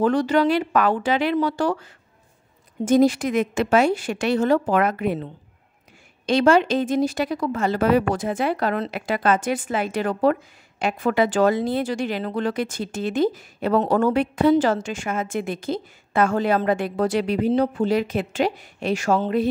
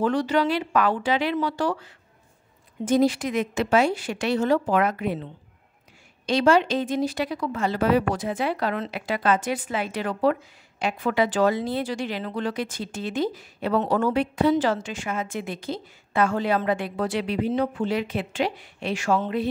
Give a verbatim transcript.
হলুদ রঙের পাউডারের মতো জিনিসটি দেখতে পাই সেটাই হলো পরাগরেণু। এইবার এই জিনিসটাকে খুব ভালোভাবে বোঝা যায়, কারণ একটা কাচের স্লাইডের ওপর এক ফোঁটা জল নিয়ে যদি রেণুগুলোকে ছিটিয়ে দিই এবং অণুবীক্ষণ যন্ত্রের সাহায্যে দেখি, তাহলে আমরা দেখব যে বিভিন্ন ফুলের ক্ষেত্রে এই সংগৃহীত